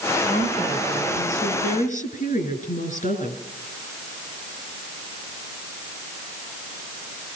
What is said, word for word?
Undoubtedly also very superior to most other.